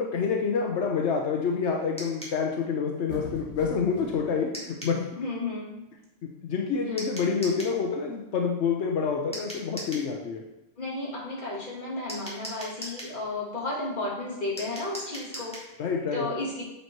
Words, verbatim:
कहीं ना कहीं ना बड़ा मजा आता है, जो भी आता है एकदम पैर छू के नमस्ते नमस्ते, वैसे मुंह तो छोटा ही बट जिनकी एज वैसे बड़ी भी होती है ना, वो होता है ना पद बोलते हैं बड़ा होता है, तो बहुत फीलिंग आती है। नहीं, अपने कल्चर में मेहमान नवाज़ी अ, बहुत इम्पोर्टेंस देते हैं ना उस चीज़ को, राइट तो राइट। इसलिए